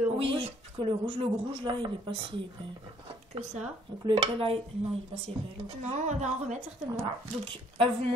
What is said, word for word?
Le oui, rouge. Que le rouge, le rouge là, il est pas si épais. Que ça. Donc le épais là, il... non, il est pas si épais. Non, on va en remettre certainement. Voilà. Donc, à vous